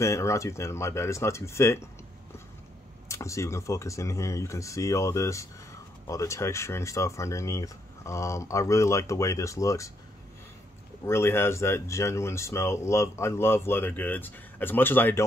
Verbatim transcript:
thin, or not too thin, my bad, it's not too thick. Let's see, we can focus in here. You can see all this, all the texture and stuff underneath. Um, I really like the way this looks. It really has that genuine smell. Love, I love leather goods. As much as I don't